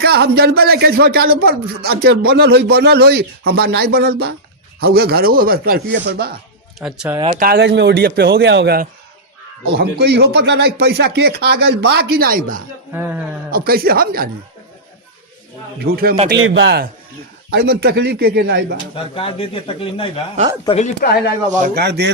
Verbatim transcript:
का हम जनबे नहीं के शौचालय पर अच्छा बनल हुई बनल हुई हमार नहीं बनल बा हुए घर हो बस प्रक्रिया पर बा। अच्छा यार कागज में ओडीएफ पे हो गया होगा। अब हमको इहो पता नहीं पैसा के खा गए बा कि नहीं बा। अब कैसे हम जाने झूठे तकलीफ बा। अरे मन तकलीफ के के नहीं बा सरकार देती है तकलीफ नहीं बा। हाँ तकलीफ का है नहीं बा सरकार दे